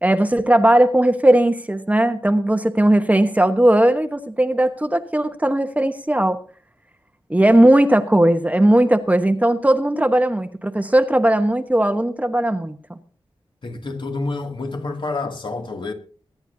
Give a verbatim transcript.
é, você trabalha com referências, né? Então você tem um referencial do ano e você tem que dar tudo aquilo que está no referencial. E é muita coisa, é muita coisa. Então todo mundo trabalha muito, o professor trabalha muito e o aluno trabalha muito. Tem que ter tudo muita preparação, talvez.